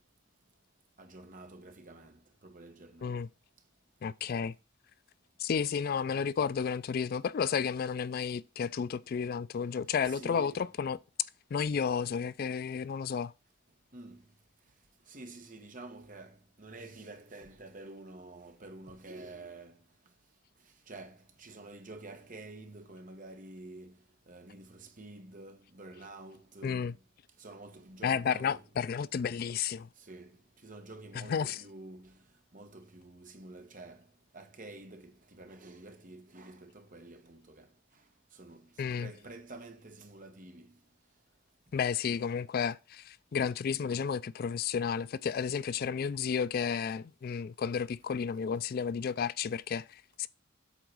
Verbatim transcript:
aggiornato graficamente, proprio leggermente. Mm, ok. Sì, sì, no, me lo ricordo Gran Turismo, però lo sai che a me non è mai piaciuto più di tanto quel gioco. Cioè, lo trovavo Sì, troppo no- noioso, che, che non lo so. mm, sì, sì, sì, diciamo che non è divertente per uno, per uno che... Cioè, ci sono dei giochi arcade come magari eh, Need for Speed, Burnout, Mm. che sono molto più giochi Eh, Burnout, molto... Burnout è bellissimo. Sì, ci sono giochi molto più, molto più simula- cioè arcade che ti permettono di divertirti rispetto a quelli appunto che sono Mm. pre- prettamente simulativi. Beh, sì, comunque Gran Turismo diciamo che è più professionale. Infatti, ad esempio, c'era mio zio che mm, quando ero piccolino mi consigliava di giocarci perché